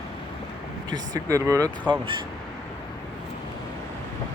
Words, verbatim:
Pislikleri böyle tıkamış.